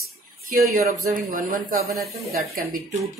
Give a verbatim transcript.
Here you are observing one one carbon atom, that can be two two.